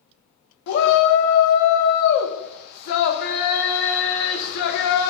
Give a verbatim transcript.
(no speech)